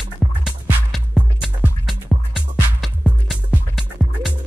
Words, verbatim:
(no speech)